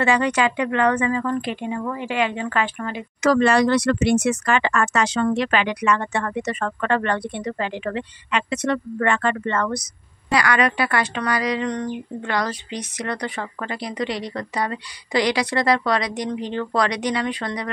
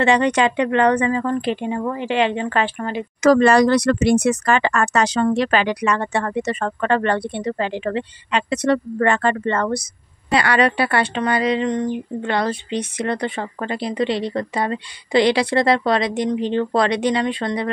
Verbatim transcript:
তো দেখো এই চারটে ব্লাউজ আমি এখন কেটে নেব। এটা একজন কাস্টমারের। তো ব্লাউজগুলো ছিল প্রিন্সেস কাট আর তার সঙ্গে প্যাডেড লাগাতে হবে। তো সব কটা ব্লাউজে কিন্তু প্যাডেড হবে। একটা ছিল ব্রাকাট ব্লাউজ, আরও একটা কাস্টমারের ব্লাউজ পিস ছিল। তো সব কটা কিন্তু রেডি করতে হবে। তো এটা ছিল তার পরের দিন ভিডিও। পরের দিন আমি সন্ধ্যাবেলা